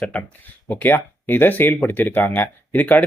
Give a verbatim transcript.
சட்டம். ஓகே, இதை செயல்படுத்தியிருக்காங்க. இதுக்கு அடுத்து